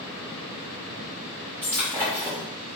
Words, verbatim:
(no speech)